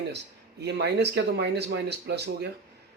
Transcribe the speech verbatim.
minus, ये minus किया तो माइनस माइनस प्लस हो गया,